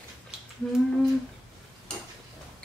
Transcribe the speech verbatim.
Mm.